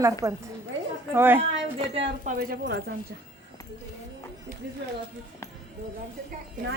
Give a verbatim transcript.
पण होय उद्या त्या पावेच्या पोराचा आमच्या